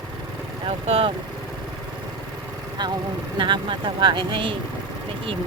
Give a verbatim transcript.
แล้วก็เอาน้ำมาถวายให้แม่อิ่ม